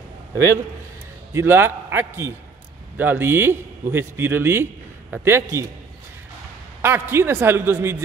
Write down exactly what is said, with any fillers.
Tá vendo? De lá aqui. Dali, o respiro ali, até aqui. Aqui nessa Hilux dois mil e dezesseis